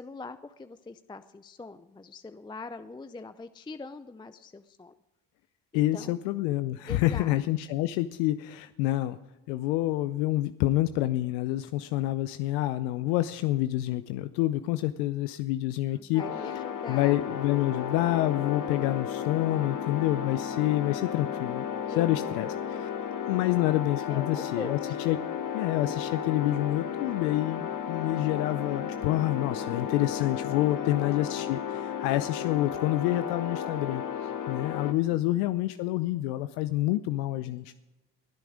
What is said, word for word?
celular porque você está sem sono, mas o celular, a luz, ela vai tirando mais o seu sono. Esse é o Então problema. A exato. gente acha que: "Não, eu vou ver um vi" pelo menos pra mim, né, às vezes funcionava assim: "Ah, não, vou assistir um videozinho aqui no YouTube, com certeza esse videozinho aqui Vai me vai ajudar. vai me ajudar, vou pegar no sono, entendeu, vai ser vai ser tranquilo, zero estresse". Mas não era bem isso que Mas nem acontecia. Eu sempre. assistia é, eu assistia aquele vídeo no YouTube, aí me gerava, tipo: "Ah, nossa, é interessante, vou terminar de assistir". Aí assistia outro, quando via já estava no Instagram, né. A luz azul realmente ela é horrível, ela faz muito mal a gente.